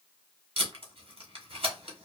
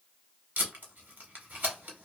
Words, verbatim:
(no speech)